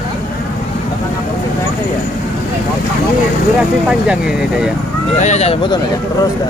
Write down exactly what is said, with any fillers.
Ini durasi panjang ini deh ya? Iya, iya, betul aja. Terus dah.